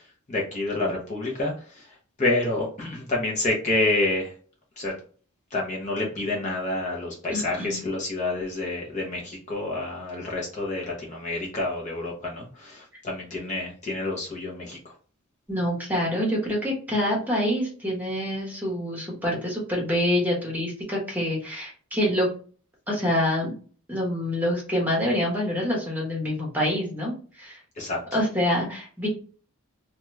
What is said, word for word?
de aquí de la República, pero también sé que, o sea, también no le pide nada a los paisajes y las ciudades de, de México al resto de Latinoamérica o de Europa, ¿no? También tiene, tiene lo suyo México. No, claro, yo creo que cada país tiene su, su parte súper bella, turística, que, que lo, o sea, lo- los que más deberían valorarlo son los del mismo país, ¿no? O Exacto. sea,